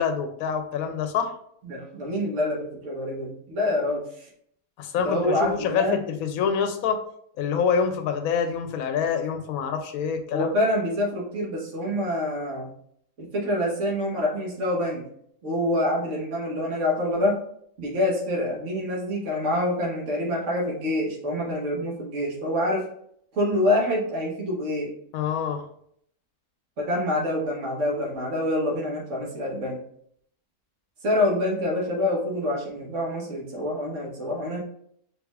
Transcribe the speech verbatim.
بلد وبتاع والكلام ده صح؟ ده ده مين اللي قال لك الفكرة الغريبة دي؟ لا يا راجل. اصل ده انا كنت هو بشوفه العكس شغال في تماما. التلفزيون يا اسطى، اللي هو يوم في بغداد، يوم في العراق، يوم في ما اعرفش ايه هو الكلام. فعلا بيسافروا كتير، بس هما الفكرة الأساسية إن هما رايحين يسرقوا بنك، وهو عادل إمام اللي هو ناجي عطا الله ده بيجهز فرقة. مين الناس دي؟ كانوا معاه، كان تقريبا حاجة في الجيش، فهم كانوا بيخدموا في الجيش، فهو عارف كل واحد هيفيده بإيه. اه. فكان مع ده وكان مع ده وكان مع ده، ويلا بينا نطلع نسرق البنك. سرقوا البنك يا باشا بقى، وفضلوا عشان يرجعوا مصر يتسوحوا هنا يتسوحوا هنا.